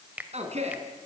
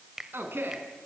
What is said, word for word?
Okay